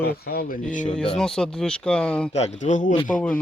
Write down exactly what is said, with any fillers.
Пахали, нічого, і да. Зносу движка так, двигун не повинен.